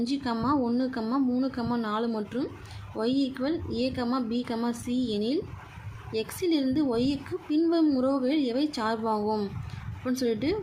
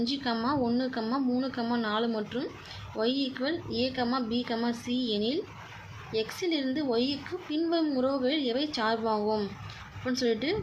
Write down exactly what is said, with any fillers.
அஞ்சு கம்மா ஒன்று கம்மா மூணு கம்மா நாலு மற்றும் Y equal a comma B comma C எனில் எக்ஸிலிருந்து ஒய்க்கு பின்வரும் உறவுகளில் எவை சார்பாகும் அப்படின்னு சொல்லிட்டு